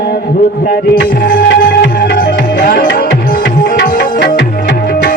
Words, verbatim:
भूतारी